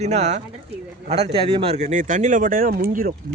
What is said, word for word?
அடர்த்தி அதிகமாக இருக்குது. நீ தண்ணியில் போட்டீங்கன்னா முங்கிடும்.